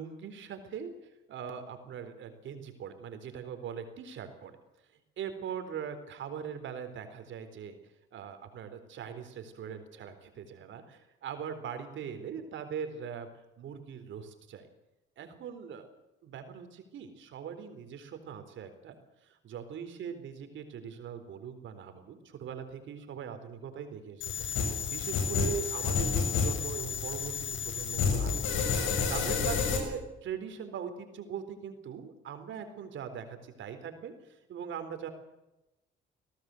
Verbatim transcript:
লুঙ্গির সাথে আ আপনার আ গেঞ্জি পরে। মানে যেটাকে বলে টি-শার্ট পরে। এরপর আ খাবারের বেলায় দেখা যায় যে আ আপনার চাইনিজ রেস্টুরেন্ট ছাড়া খেতে চায় না। আবার বাড়িতে এলে তাদের আ মুরগির রোস্ট চাই। এখন আ ব্যাপার হচ্ছে কি সবারই নিজস্বতা আছে একটা। যতই সে নিজেকে ট্র্যাডিশনাল বলুক বা না বলুক, ছোটবেলা থেকেই সবাই আধুনিকতাই দেখে এসেছে। বিশেষ করে আমাদের যে প্রজন্ম এবং পরবর্তী যে প্রজন্মগুলো আসবে, তাদের কাছে ট্র্যাডিশন বা ঐতিহ্য বলতে কিন্তু আমরা এখন যা দেখাচ্ছি তাই থাকবে এবং আমরা যা